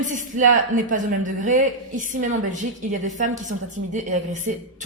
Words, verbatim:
Même si cela n'est pas au même degré, ici même en Belgique, il y a des femmes qui sont intimidées et agressées